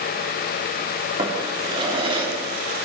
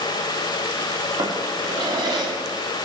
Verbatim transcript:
(no speech)